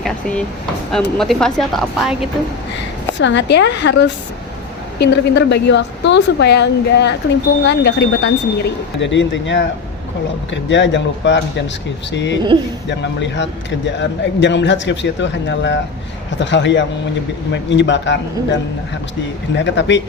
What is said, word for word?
kasih um, motivasi atau apa gitu. Semangat ya, harus pinter-pinter bagi waktu supaya nggak kelimpungan, nggak keribetan sendiri. Jadi intinya kalau bekerja jangan lupa ngerjain skripsi, jangan melihat kerjaan, eh, jangan melihat skripsi itu hanyalah satu hal yang menyebalkan dan harus dihindari, tapi